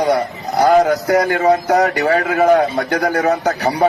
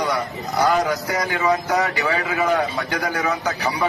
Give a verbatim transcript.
ಆ ರಸ್ತೆಯಲ್ಲಿರುವಂತಹ ಡಿವೈಡರ್ಗಳ ಮಧ್ಯದಲ್ಲಿರುವಂತಹ ಕಂಬ